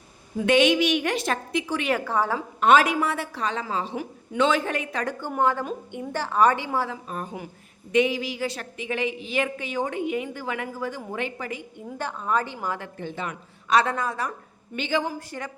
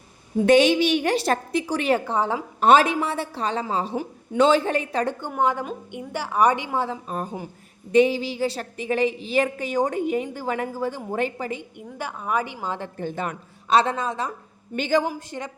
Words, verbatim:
தெய்வீக சக்திக்குரிய காலம் ஆடி மாத காலமாகும். நோய்களை தடுக்கும் மாதமும் இந்த ஆடி மாதம் ஆகும். தெய்வீக சக்திகளை இயற்கையோடு ஏய்ந்து வணங்குவது முறைப்படி இந்த ஆடி மாதத்தில்தான். அதனால்தான் மிகவும் சிறப்பு